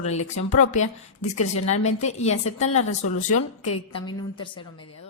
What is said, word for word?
por elección propia, discrecionalmente, y aceptan la resolución que dictamine un tercero mediador.